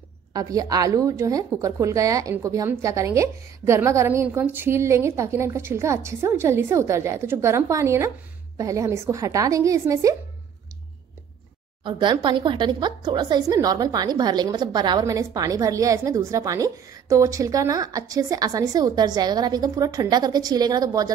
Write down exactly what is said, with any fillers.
अब ये आलू जो है कुकर खुल गया, इनको भी हम क्या करेंगे, गर्मा गर्म ही इनको हम छील लेंगे ताकि ना इनका छिलका अच्छे से और जल्दी से उतर जाए। तो जो गर्म पानी है ना, पहले हम इसको हटा देंगे इसमें से, और गर्म पानी को हटाने के बाद थोड़ा सा इसमें नॉर्मल पानी भर लेंगे, मतलब बराबर मैंने इस पानी भर लिया है इसमें दूसरा पानी, तो छिलका ना अच्छे से आसानी से उतर जाएगा। अगर आप एकदम पूरा ठंडा करके छीलेंगे ना तो बहुत